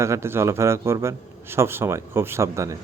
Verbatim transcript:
রাস্তাঘাটে চলাফেরা করবেন সব সময় খুব সাবধানে।